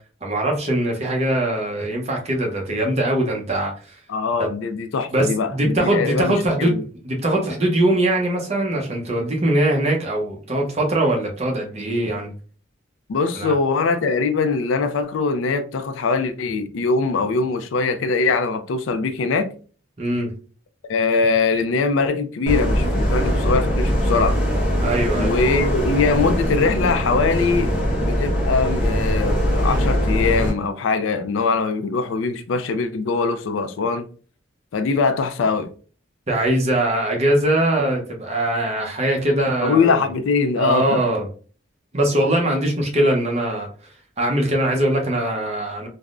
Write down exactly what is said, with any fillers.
انا ما اعرفش ان في حاجه ينفع كده. ده دي جامده قوي ده انت. اه دي, دي تحفه دي بس بقى، دي دي بتاخد دي تاخد في مش كده. حدود دي بتاخد في حدود يوم يعني مثلا عشان توديك من هنا هناك، او بتقعد فتره، ولا بتقعد قد ايه يعني؟ بص لا. هو انا تقريبا اللي انا فاكره ان هي بتاخد حوالي يوم او يوم وشويه كده، ايه على ما بتوصل بيك هناك. امم. آه لان هي مراكب كبيره، مش مش مراكب صغيره فبتمشي بسرعه. ايوه ايوه. وهي مده الرحله حوالي بتبقى آه عشر ايام او حاجه، ان هو لما بيروح وبيمشي ماشيه بيك جوه الاقصر واسوان. فدي بقى تحفه قوي. ده عايزه اجازه، تبقى حاجه كده. طويله حبتين اه. اه. بس والله ما عنديش مشكله ان انا اعمل كده. انا عايز اقول لك، انا